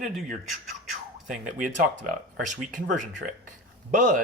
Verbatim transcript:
to do your thing that we had talked about, our sweet conversion trick. But